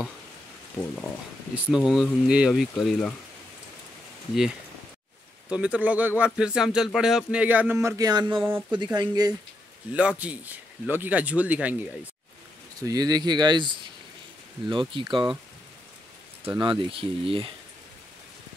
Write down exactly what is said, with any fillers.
पौधा, इसमें होंगे होंगे अभी करेला ये। तो मित्र लोगों एक बार फिर से हम चल पड़े हैं अपने ग्यारह नंबर के यान में। हम आपको दिखाएंगे लौकी, लौकी का झोल दिखाएंगे गाइस। तो ये देखिए गाइस, लौकी का तना देखिए, ये